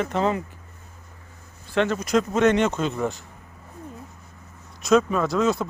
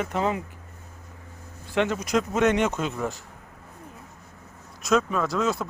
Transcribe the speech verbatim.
Tamam. Sence bu çöpü buraya niye koydular? Çöp mü acaba yoksa